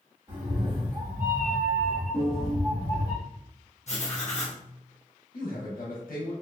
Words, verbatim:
You haven't done a thing with